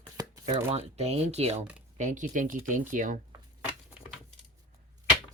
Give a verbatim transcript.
Spirit want, thank you. Thank you, thank you, thank you.